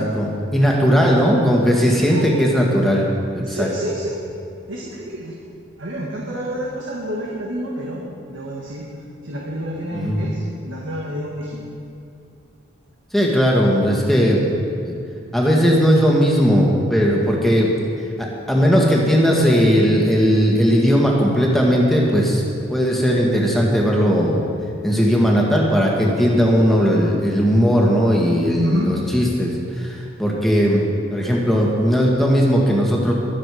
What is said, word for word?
Y natural, ¿no? Como que se siente que es natural. Sí, Exacto. sí, sí. Es, eh, a mí me encanta la, ver cosas en doblaje latino, pero debo decir, si las películas tienen Ujú. inglés, la trama es original. Sí, claro, es que a veces no es lo mismo, pero porque a, a menos que entiendas el, el- el idioma completamente, pues puede ser interesante verlo en su idioma natal para que entienda uno el, el humor, ¿no? Y el- Ujú. los chistes. Porque, por ejemplo, no es lo mismo que nosotros